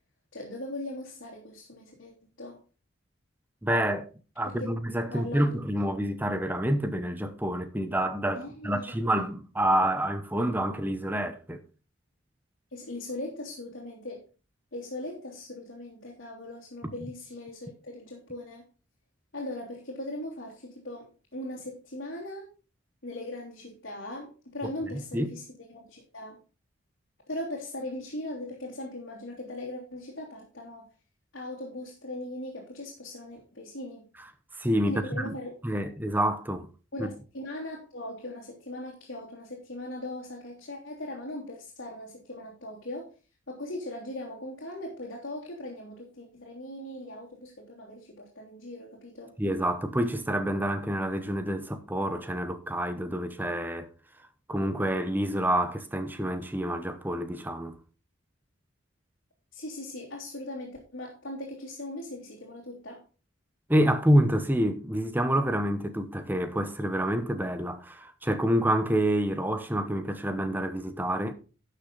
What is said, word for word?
Cioè, dove vogliamo stare questo mesetto? Beh, abbiamo un Perché mesetto intero, allora, potremmo visitare veramente bene il Giappone, quindi da- da- dalla cima eh, al- a, a in fondo anche le isolette. es- le isolette assolutamente, le isolette assolutamente, cavolo, sono bellissime le isolette del Giappone. Allora, perché potremmo farci tipo una settimana nelle grandi città, però Ok, non per stare sì. fissi nelle grandi città, però per stare vicino, perché ad esempio immagino che dalle grandi città partano autobus, trenini che poi ci spostano nei paesini. Sì, mi Quindi potremmo piacerebbe, fare eh, esatto. una Mm. settimana a Tokyo, una settimana a Kyoto, una settimana ad Osaka, eccetera, ma non per stare una settimana a Tokyo, ma così ce la giriamo con calma e poi da Tokyo prendiamo tutti i trenini, gli autobus che poi magari ci portano in giro, capito? Sì, esatto. Poi ci starebbe andare anche nella regione del Sapporo, cioè nell'Hokkaido, dove c'è comunque l'isola che sta in cima in cima al Giappone, diciamo. Sì, sì, sì, assolutamente, ma tant'è che ci stiamo messi e visitiamola tutta. E appunto, sì, visitiamola veramente tutta, che può essere veramente bella. C'è comunque anche Hiroshima che mi piacerebbe andare a visitare.